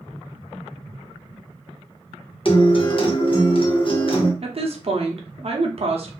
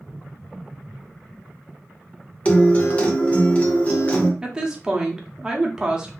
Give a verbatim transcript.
At this point, I would pause